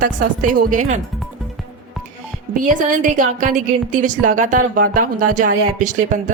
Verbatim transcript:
ਤੱਕ ਸਸਤੇ ਹੋ ਗਏ ਹਨ। ਬੀ ਐਸ ਐਨ ਐਲ ਦੇ ਗਾਹਕਾਂ ਦੀ ਗਿਣਤੀ ਵਿੱਚ ਲਗਾਤਾਰ ਵਾਧਾ ਹੁੰਦਾ ਜਾ ਰਿਹਾ ਹੈ। ਪਿਛਲੇ ਪੰਦਰਾਂ